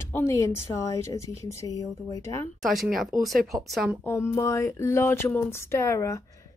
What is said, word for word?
on the inside, as you can see, all the way down. Excitingly, I've also popped some on my larger Monstera